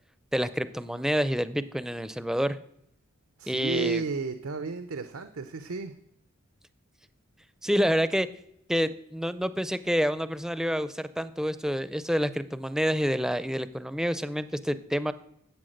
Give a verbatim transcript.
de las criptomonedas y del Bitcoin en El Salvador. Y Sí, estaba bien interesante, sí, sí. sí, la verdad que, que no, no pensé que a una persona le iba a gustar tanto esto, de- esto de las criptomonedas y de la, y de la economía. Usualmente este tema